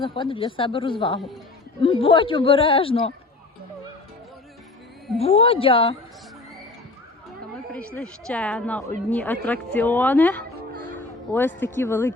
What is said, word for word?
Знаходить для себе розвагу. Бодь, обережно. Бодя! Ми прийшли ще на одні атракціони. Ось такі великі